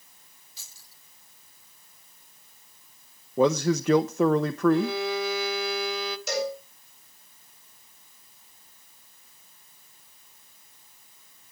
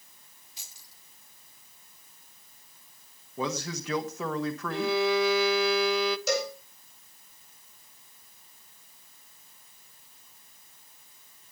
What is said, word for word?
Was his guilt thoroughly proved?